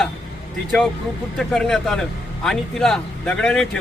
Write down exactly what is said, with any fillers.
तिच्यावर कृत्य करण्यात आलं आणि तिला दगडाने ठेवलं.